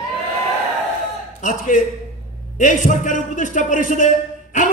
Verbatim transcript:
আজকে এই সরকারের উপদেষ্টা পরিষদে